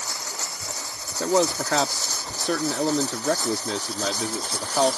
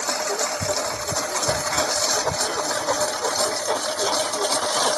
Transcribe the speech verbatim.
That was perhaps a certain element of recklessness of the